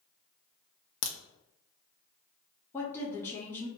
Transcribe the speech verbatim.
What did the change